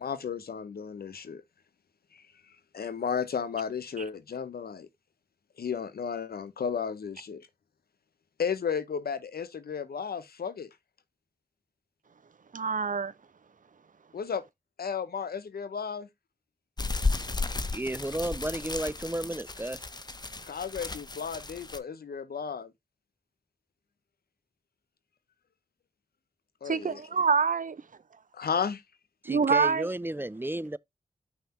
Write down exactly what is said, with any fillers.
my first time doing this shit. And Mario talking about this shit jumping like he don't know how to on Clubhouse and shit. It's ready to go back to Instagram Live. Fuck it. Alright. What's up, L Mar Instagram Live? Yeah, hold on, buddy. Give it like two more minutes, guys. I was ready to do blind dates on Instagram Live. T K, you alright? Huh? T K, you, you ain't even named them.